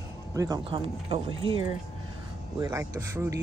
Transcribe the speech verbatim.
We're gonna come over here with like the fruity